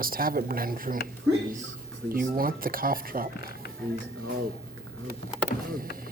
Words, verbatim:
Must have it, Blendrew. Please, please. You want the cough drop. Please, no. no, no.